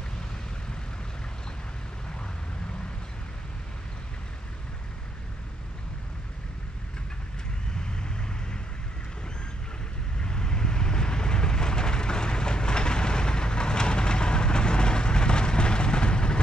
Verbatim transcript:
(no speech)